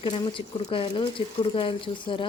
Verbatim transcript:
ఇక్కడేమో చిక్కుడుకాయలు చిక్కుడుకాయలు చూసారా